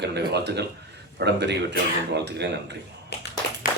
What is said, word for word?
என்னுடைய வாழ்த்துக்கள். படம் பெரிய வெற்றி வாழ்த்துக்கிறேன். நன்றி.